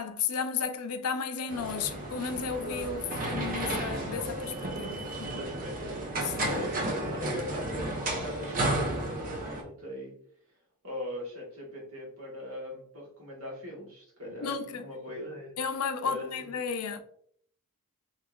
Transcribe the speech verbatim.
Precisamos acreditar mais em nós. Pelo menos eu vi o filme dessa, dessa perspectiva. Perguntei ao ChatGPT para, para recomendar filmes, se calhar. Nunca. Uma boa ideia. É uma ótima ideia.